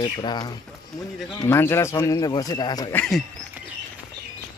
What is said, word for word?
पुरा मान्छेलाई सम्झिँदै बसिरहेको छ।